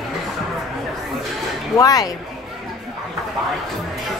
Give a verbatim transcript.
Why?